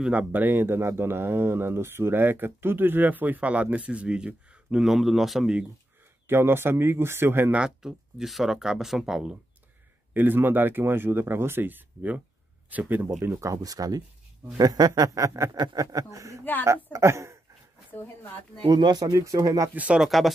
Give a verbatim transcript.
na Brenda, na Dona Ana, no Sureca, tudo já foi falado nesses vídeos, no nome do nosso amigo, que é o nosso amigo Seu Renato, de Sorocaba, São Paulo. Eles mandaram aqui uma ajuda para vocês, viu? Seu Pedro, bobei no carro buscar ali. Obrigada, seu, seu Renato, né? O nosso amigo Seu Renato de Sorocaba,